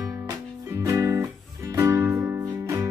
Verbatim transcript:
(no speech)